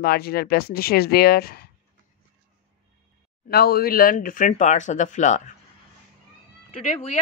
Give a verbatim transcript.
Marginal presentation is there. Now we will learn different parts of the flower. Today we are